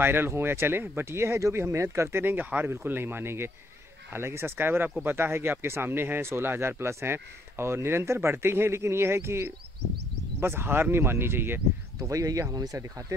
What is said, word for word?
Viral हों या चलें, बट ये है जो भी हम मेहनत करते रहेंगे, हार बिल्कुल नहीं मानेंगे। हालांकि सब्सक्राइबर आपको पता है कि आपके सामने हैं, सोलह हज़ार प्लस हैं और निरंतर बढ़ते ही हैं, लेकिन ये है कि बस हार नहीं माननी चाहिए। तो वही भैया हम हमेशा दिखाते